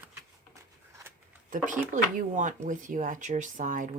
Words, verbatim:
the people you want with you at your side